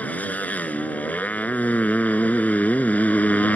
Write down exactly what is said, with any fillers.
(no speech)